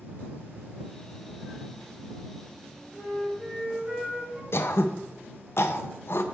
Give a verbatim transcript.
(no speech)